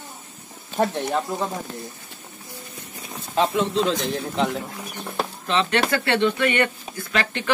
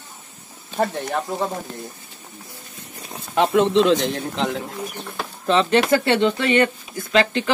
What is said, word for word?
हट जाइए, आप लोग अब हट जाइए, आप लोग दूर हो जाइए निकाल लेंगे। तो आप देख सकते हैं दोस्तों, ये स्पेक्टिकल